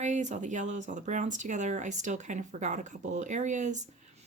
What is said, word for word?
grays, all the yellows, all the browns together. I still kind of forgot a couple areas.